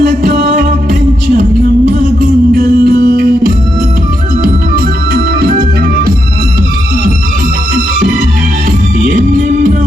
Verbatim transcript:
ఎన్నెన్నో